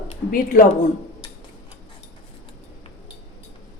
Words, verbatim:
bit লবণ,